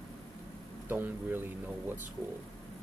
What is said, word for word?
Don't really know what school.